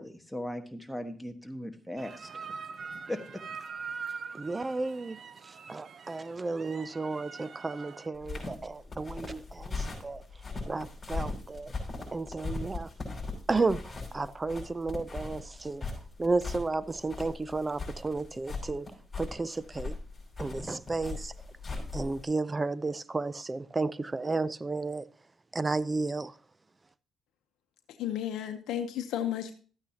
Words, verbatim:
so I can try to get through it faster. Yay! I, I really enjoyed your commentary, the, the way you answered that, and I felt that. And so, yeah, I praise him in advance to Minister Robinson. Thank you for an opportunity to participate in this space and give her this question. Thank you for answering it, and I yield. Amen. Thank you so much,